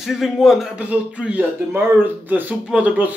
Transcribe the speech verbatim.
Season one, Episode three, uh, the Mario, the Super Mario Bros.